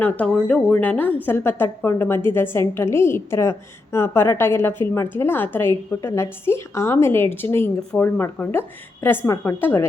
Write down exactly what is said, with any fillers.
ನಾವು ತೊಗೊಂಡು ಹೂರಣನ ಸ್ವಲ್ಪ ತಟ್ಕೊಂಡು ಮಧ್ಯದಲ್ಲಿ ಸೆಂಟ್ರಲ್ಲಿ ಈ ಥರ ಪರೋಟಾಗೆಲ್ಲ ಫಿಲ್ ಮಾಡ್ತೀವಲ್ಲ ಆ ಥರ ಇಟ್ಬಿಟ್ಟು ಲಟ್ಸಿ ಆಮೇಲೆ ಎಡ್ಜನ್ನ ಹಿಂಗೆ ಫೋಲ್ಡ್ ಮಾಡಿಕೊಂಡು ಪ್ರೆಸ್ ಮಾಡ್ಕೊಳ್ತಾ ಬರಬೇಕು.